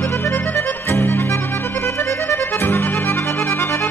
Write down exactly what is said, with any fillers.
(no speech)